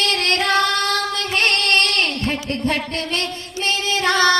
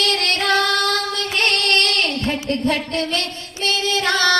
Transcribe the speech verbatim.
मेरे राम है, घट घट में मेरे राम।